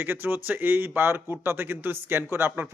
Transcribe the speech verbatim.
সেক্ষেত্রে হচ্ছে এই বারকোডটাতে কিন্তু স্ক্যান করে আপনার